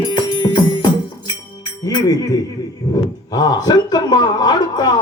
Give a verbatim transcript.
ಈ ರೀತಿ ಸಂಕಮ್ಮ ಆಡುತ್ತಾ